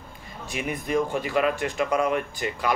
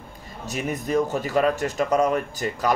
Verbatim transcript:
জিনিস দিয়েও ক্ষতি করার চেষ্টা করা হচ্ছে।